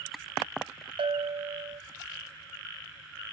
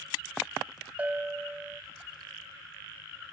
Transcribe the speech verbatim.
(no speech)